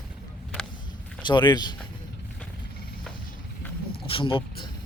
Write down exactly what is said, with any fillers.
চরের অসম্ভব